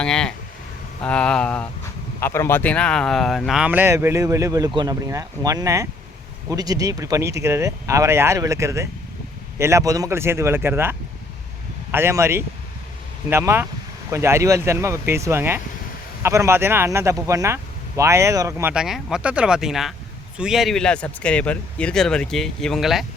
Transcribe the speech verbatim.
அப்புறம் பார்த்தீங்கன்னா நாமளே வெளு வெளு வெளுக்கணும் அப்படிங்கன்னா உங்கள் அண்ணன் குடிச்சிட்டு இப்படி பண்ணிட்டு இருக்கிறது, அவரை யார் விளக்குறது? எல்லா பொதுமக்களும் சேர்ந்து விளக்குறதா? அதே மாதிரி இந்த அம்மா கொஞ்சம் அறிவாளித்தனமாக பேசுவாங்க. அப்புறம் பார்த்தீங்கன்னா அண்ணன் தப்பு பண்ணால் வாயே திறக்க மாட்டாங்க. மொத்தத்தில் பார்த்தீங்கன்னா சுய அறிவில்லா சப்ஸ்கிரைபர் இருக்கிற வரைக்கும் இவங்களை